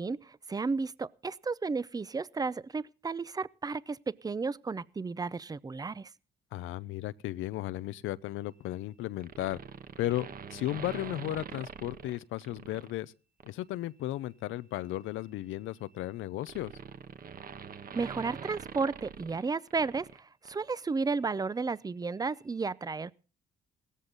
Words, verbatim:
Se han visto estos beneficios tras revitalizar parques pequeños con actividades regulares. Ah, mira qué bien, ojalá en mi ciudad también lo puedan implementar. Pero si un barrio mejora transporte y espacios verdes, ¿eso también puede aumentar el valor de las viviendas o atraer negocios? Mejorar transporte y áreas verdes suele subir el valor de las viviendas y atraer